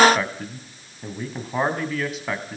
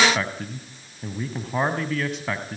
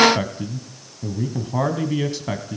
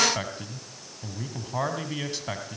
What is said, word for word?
expected, and we can hardly be expected